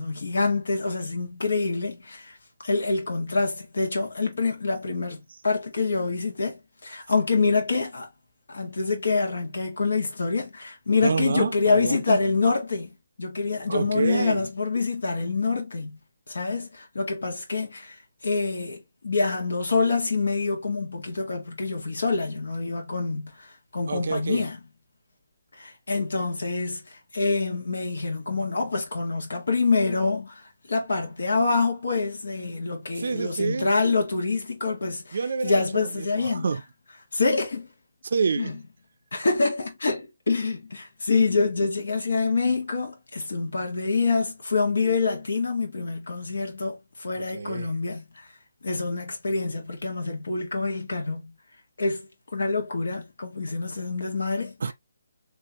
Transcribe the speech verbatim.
son gigantes, o sea, es increíble el, el contraste. De hecho, el pri- la primera parte que yo visité, aunque mira que a- antes de que arranque con la historia, mira que yo Ajá, quería visitar adelante. el norte, yo quería, yo Ok. moría de ganas por visitar el norte, ¿sabes? Lo que pasa es que eh, viajando sola sí me dio como un poquito de cosa porque yo fui sola, yo no iba con, con Ok, ok. compañía. Entonces eh, me dijeron como no, pues conozca primero la parte de abajo, pues de lo que, Sí, sí, lo sí. central, lo turístico, pues Yo le hubiera ya hecho lo después se mismo. avienta. ¿Sí? Sí. Sí, yo, yo llegué a Ciudad de México, estuve un par de días, fui a un Vive Latino, mi primer concierto fuera Ok. de Colombia. Es una experiencia porque además el público mexicano es una locura, como dicen ustedes, un desmadre.